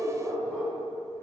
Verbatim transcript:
(no speech)